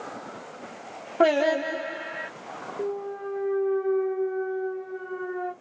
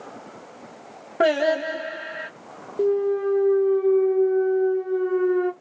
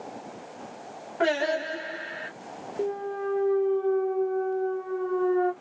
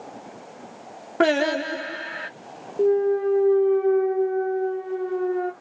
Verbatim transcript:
(no speech)